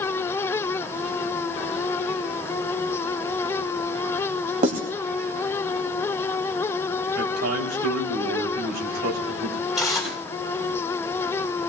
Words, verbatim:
At times, during the war, he was entrusted with